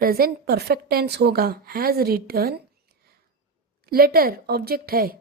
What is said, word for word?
Present perfect tense होगा has written. Letter object है,